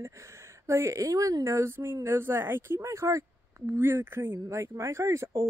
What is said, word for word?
Like, anyone knows me knows that I keep my car really clean. Like, my car is old.